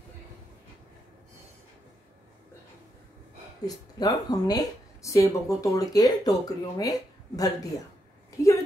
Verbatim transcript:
इस तरह हमने सेबों को तोड़ के टोकरियों में भर दिया। ठीक है।